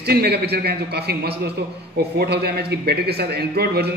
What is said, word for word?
sixteen megapixel का है जो काफी मस्त दोस्तों, और फोर थाउजेंड एमएच की बैटरी के साथ एंड्रॉइड वर्जन